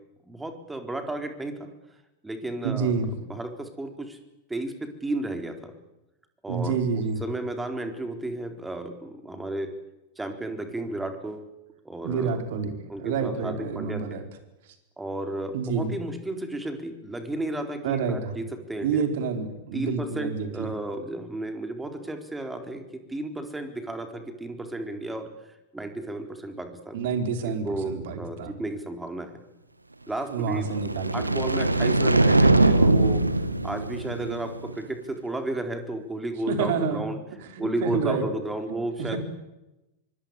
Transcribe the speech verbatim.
बहुत बड़ा टारगेट नहीं था, लेकिन अ, जी। भारत का स्कोर कुछ तेईस पे तीन रह गया था और जी, जी, उस जी। समय मैदान में एंट्री होती है अ, हमारे champion the king Virat Kohli और विराट कोहली की। उनके राइट, साथ राइट, हार्दिक आई पांड्या रिमेंबर थे दैट। और जी। बहुत ही मुश्किल सिचुएशन थी। लग ही नहीं रहा था कि हाँ, ये मैच राइट। जीत सकते हैं इंडिया। ये इतना तीन बिल्कुल परसेंट अ, एग्ज़ैक्टली। हमने मुझे बहुत अच्छे से याद है कि तीन परसेंट दिखा रहा था कि तीन परसेंट इंडिया और सत्तानवे परसेंट पाकिस्तान इसको नाइंटी सेवन परसेंट अ, पाकिस्तान, जीतने की संभावना है। लास्ट वहाँ में से आठ निकालेंगे। बॉल में अट्ठाईस रन रह गए थे और वो आज भी शायद अगर आपको क्रिकेट से थोड़ा भी अगर है तो Kohli goes down the ground, Kohli goes out of the ground वो शायद